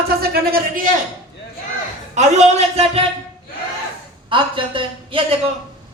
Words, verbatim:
अच्छा से करने का रेडी है? Are you all excited? आज चलते हैं। ये देखो